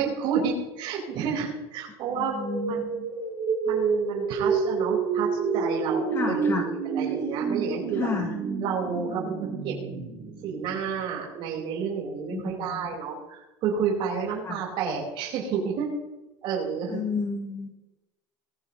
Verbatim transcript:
ไม่คุยเพราะว่ามันมันมันทัชอะเนาะทัชใจเราค่ะพอดีค่ะอะไรอย่างเงี้ยไม่อย่างนั้นคือแบบค่ะเราเราเป็นคนเก็บสีหน้าในในเรื่องอย่างนี้ไม่ค่อยได้เนาะคุยคุยไปก็น้ำตาค่ะแตกอย่างเงี้ยเอออืม